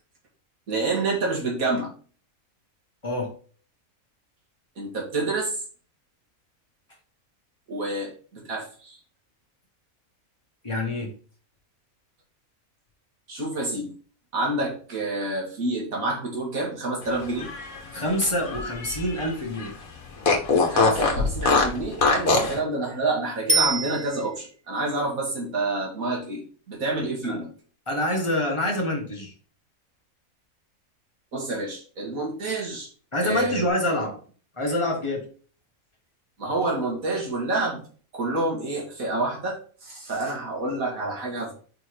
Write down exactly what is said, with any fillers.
لان انت مش بتجمع، اه انت بتدرس وبتقفل. يعني ايه؟ شوف يا سيدي، عندك آه، في انت معاك بتقول كام؟ خمسة آلاف جنيه. خمسة وخمسين ألف جنيه. خمسين ألف جنيه الكلام ده. ده احنا لا ده احنا كده عندنا كذا اوبشن. انا عايز اعرف بس انت دماغك ايه؟ بتعمل ايه في يومك؟ انا عايز انا عايز امنتج. بص يا باشا، المونتاج عايز امنتج آه، وعايز العب عايز العب جامد. ما هو المونتاج واللعب كلهم ايه؟ فئة واحدة. فانا هقول لك على حاجة